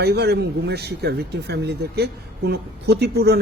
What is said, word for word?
fibre এবং গুমের শিকার ভিকটিম ফ্যামিলিদেরকে কোনো ক্ষতিপূরণ